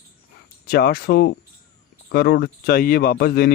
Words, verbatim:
चार सौ करोड़ चाहिए वापस देने